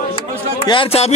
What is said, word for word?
यार चाबी